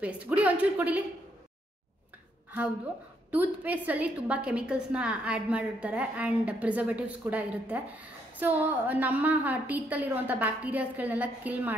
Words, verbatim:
Paste ಗುಡಿ ಒಂಚೂರು ಕೊಡಿಲಿ. ಹೌದು, ಟೂತ್ ಪೇಸ್ಟಲ್ಲಿ ತುಂಬ ಕೆಮಿಕಲ್ಸ್ನ ಆ್ಯಡ್ ಮಾಡಿರ್ತಾರೆ ಆ್ಯಂಡ್ ಪ್ರಿಸರ್ವೇಟಿವ್ಸ್ ಕೂಡ ಇರುತ್ತೆ. ಸೊ ನಮ್ಮ ಟೀತಲ್ಲಿರುವಂಥ ಬ್ಯಾಕ್ಟೀರಿಯಾಸ್ಗಳನ್ನೆಲ್ಲ ಕಿಲ್ ಮಾಡಿ